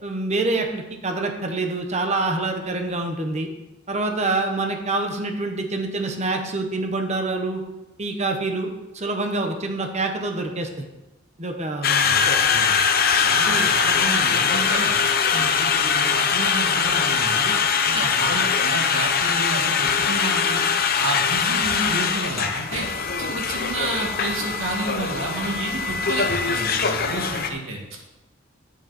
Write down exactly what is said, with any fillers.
హ్మ్, వేరే ఎక్కడికి కదలక్కర్లేదు. చాలా ఆహ్లాదకరంగా ఉంటుంది. తర్వాత మనకు కావాల్సినటువంటి చిన్న చిన్న స్నాక్సు, తినుబండారాలు, టీ, కాఫీలు సులభంగా ఒక చిన్న కేకతో దొరికేస్తాయి. ఇదొక ఓకే. ఆ బిజీ రొటీన్ వల్ల అంటే ఒక చిన్న ప్లేస్ కారణం వల్ల మనం ఏది ఎక్కువగా దీన్ని దృష్టిలో పెట్టుకోవాలి.